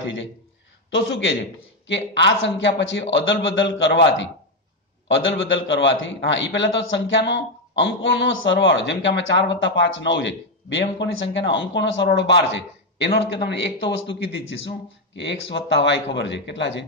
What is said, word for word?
થઈ જાય. તો શું કહે છે કે આ સંખ્યા પછી અદલ બદલ કરવાથી અદલ બદલ કરવાથી હા એ પહેલા તો સંખ્યાનો અંકોનો સરવાળો, જેમ કે આમાં ચાર વત્તા પાંચ નવ છે, બે અંકોની સંખ્યાના અંકોનો સરવાળો બાર છે. એનો અર્થ કે તમને એક તો વસ્તુ કીધી જ છે, શું કે એક્સ વત્તા વાય ખબર છે કેટલા છે